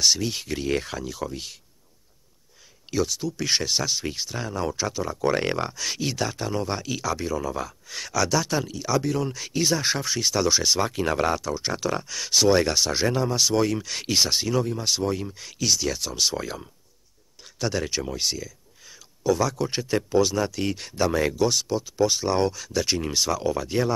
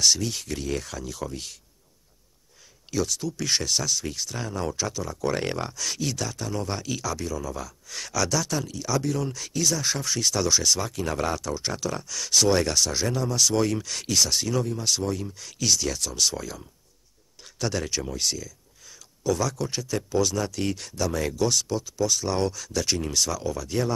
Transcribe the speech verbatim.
svih grijeha njihovih. I odstupiše sa svih strana od čatora Korejeva i Datanova i Abironova. A Datan i Abiron izašavši stadoše svaki na vrata od čatora svojega sa ženama svojim i sa sinovima svojim i s djecom svojom. Tada reče Mojsije, ovako ćete poznati da me je Gospod poslao da činim sva ova djela